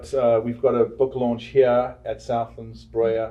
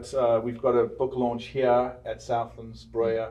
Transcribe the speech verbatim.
So we've got a book launch here at Southlands Broya